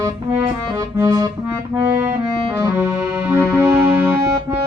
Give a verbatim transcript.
(no speech)